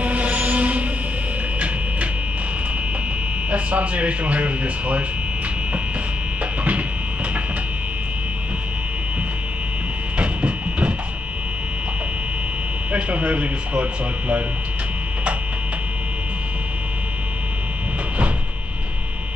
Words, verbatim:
S zwanzig Richtung Höriges Kreuz. Richtung Höriges Kreuz zurückbleiben.